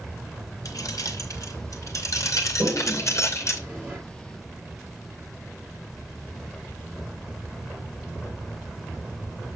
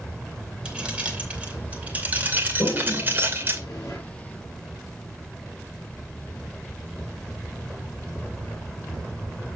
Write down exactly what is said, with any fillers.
(no speech)